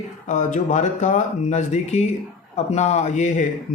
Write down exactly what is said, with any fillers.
जो भारत का नज़दीकी अपना ये है